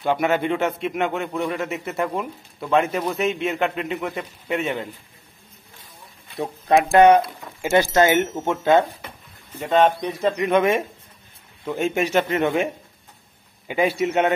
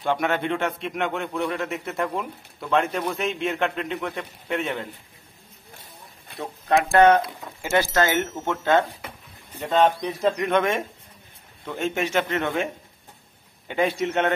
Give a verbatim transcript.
তো আপনারা ভিডিওটা স্কিপ না করে পুরো ভিডিওটা দেখতে থাকুন। তো বাড়িতে বসেই বিয়ের কার্ড প্রিন্টিং করতে পেরে যাবেন। তো কার্ডটা এটা স্টাইল উপরটা, যেটা পেজটা প্রিন্ট হবে, তো এই পেজটা প্রিন্ট হবে, এটা স্টিল কালারের